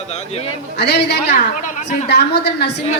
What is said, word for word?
అదేవిధంగా శ్రీ దామోదర నరసింహ